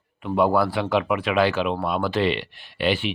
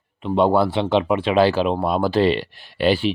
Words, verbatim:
तुम भगवान शंकर पर चढ़ाई करो महामते। ऐसी